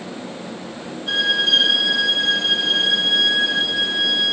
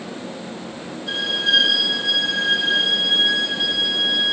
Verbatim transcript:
(no speech)